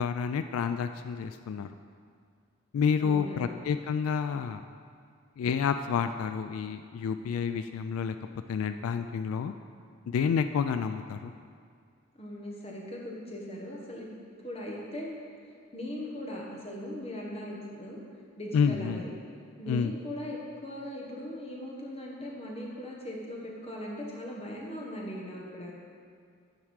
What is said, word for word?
ద్వారానే ట్రాన్సాక్షన్ జేస్తున్నారు. మీరు ప్రత్యేకంగా ఏ యాప్స్ వాడతారు? ఈ యూపీఐ విషయంలో లేకపోతే నెట్ బ్యాంకింగ్‌లో దేన్నెక్కువగా నమ్ముతారు? అవును. మీరు సరిగ్గా గుర్తు చేశారు. అసలిప్పుడైతే నేను కూడా అసలు మీరన్నారు ఇప్పుడు హ్మ్. డిజిటల్ హ్మ్. అని. హ్మ్. నేను కూడా ఎక్కువగా ఇప్పుడు ఏమవుతుందంటే మనీ కూడా చేతిలో పెట్టుకోవాలంటే చాలా భయంగా ఉందండి నాకు కూడా.